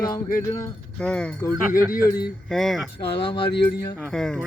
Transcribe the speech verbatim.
ਨਾਮ ਖੇਡਣਾ ਹਾਂ ਕੌਡੀ ਖੇਡੀ ਹੋਣੀ ਹਾਂ ਛਾਲਾਂ ਮਾਰੀ ਹੋਣੀਆਂ ਹਾਂ